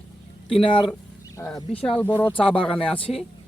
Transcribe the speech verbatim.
তিনার বিশাল বড় চা বাগানে আছি।